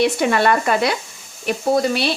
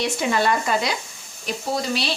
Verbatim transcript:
Taste நல்லா இருக்காது. எப்போதுமே